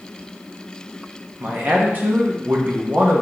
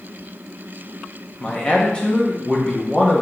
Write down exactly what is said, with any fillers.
My attitude would be one of